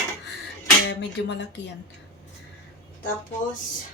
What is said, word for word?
Kaya medyo malaki yan. Tapos,